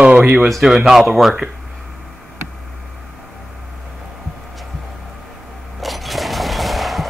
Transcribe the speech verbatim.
Oh, he was doing all the work.